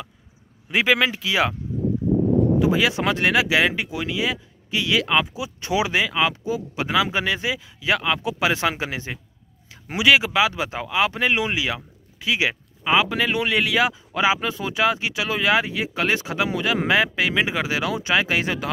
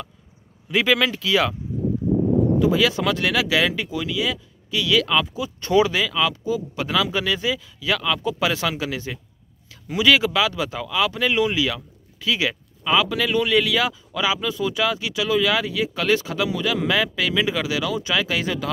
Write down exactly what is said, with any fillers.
Repayment किया तो भैया समझ लेना गारंटी कोई नहीं है कि ये आपको छोड़ दें आपको बदनाम करने से या आपको परेशान करने से। मुझे एक बात बताओ, आपने लोन लिया, ठीक है, आपने लोन ले लिया और आपने सोचा कि चलो यार ये कलेश खत्म हो जाए, मैं पेमेंट कर दे रहा हूँ, चाहे कहीं से